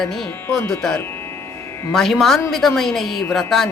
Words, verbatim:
అని పొందుతారు. మహిమాన్వితమైన ఈ వ్రతాన్ని